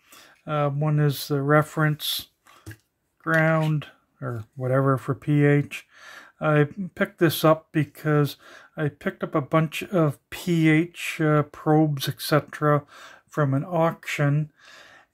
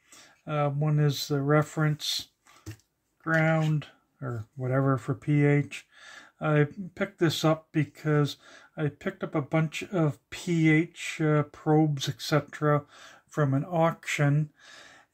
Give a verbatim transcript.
Uh, one is the reference ground or whatever for pH. I picked this up because I picked up a bunch of pH uh, probes, et cetera from an auction,